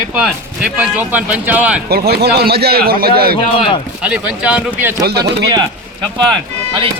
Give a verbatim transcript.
ત્રેપન ત્રેપન ચોપન પંચાવન ખાલી પંચાવન રૂપિયા છપ્પન રૂપિયા છપ્પન ખાલી